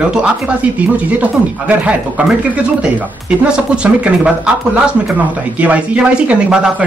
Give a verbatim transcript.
तो आपके पास ये तीनों चीजें तो होंगी, अगर है तो कमेंट करके जरूर बताइएगा। इतना सब कुछ सबमिट करने के बाद आपको लास्ट में करना होता है केवाईसी। केवाईसी करने के बाद आपका